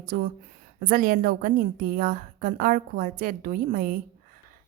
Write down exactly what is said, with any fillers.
chu zalian lo kan in tia kan ar khwal che dui mai